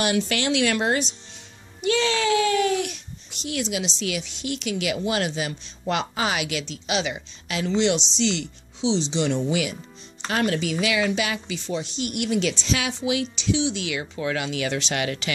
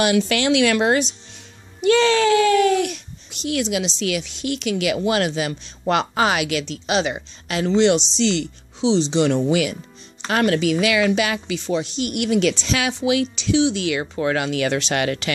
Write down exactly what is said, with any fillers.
and family members. Yay! He is going to see if he can get one of them while I get the other, and we'll see who's going to win. I'm going to be there and back before he even gets halfway to the airport on the other side of town.